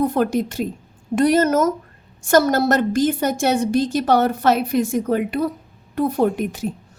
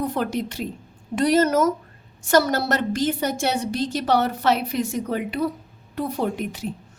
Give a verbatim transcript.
two hundred forty-three. Do you know some number b such as b की power five is equal to two hundred forty-three?